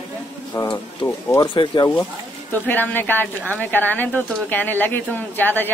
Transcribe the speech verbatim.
हाँ, तो और फिर क्या हुआ? तो फिर हमने कहा हमें कराने दो, तो वो कहने लगे तुम ज्यादा